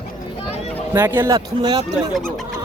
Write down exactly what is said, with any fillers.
मैं क्या लत्थू लगाया